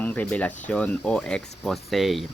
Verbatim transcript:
revelasyon o expose.